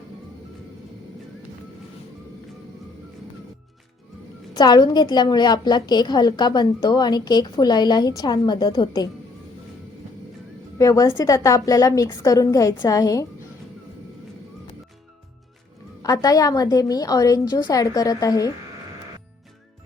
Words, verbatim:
चाळून घेतल्यामुळे आपला केक हलका बनतो आणि केक फुलायलाही छान मदत होते। व्यवस्थित आता आपल्याला मिक्स करून घ्यायचं आहे। आता यामध्ये मी ऑरेंज ज्यूस ॲड करत आहे।